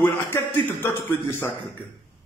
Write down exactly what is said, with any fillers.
À quel titre toi tu peux dire ça à quelqu'un?